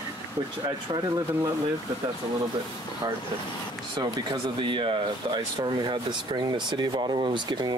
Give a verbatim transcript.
which I try to live and let live, but that's a little bit hard to. So because of the uh, the ice storm we had this spring, the city of Ottawa was giving